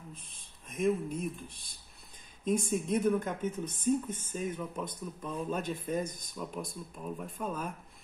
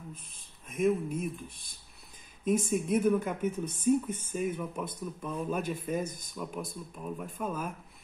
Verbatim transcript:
reunidos. Em seguida, no capítulo cinco e seis, o apóstolo Paulo, lá de Efésios, o apóstolo Paulo vai falar